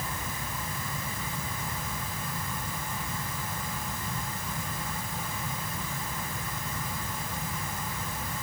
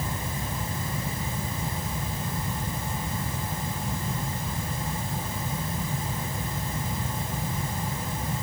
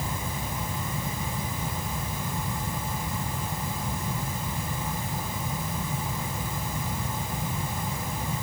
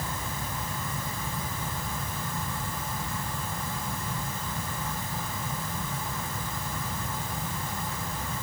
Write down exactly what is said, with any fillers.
(no speech)